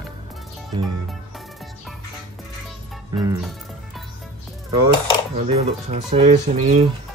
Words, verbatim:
Hmm. Hmm. Terus nanti untuk sasis ini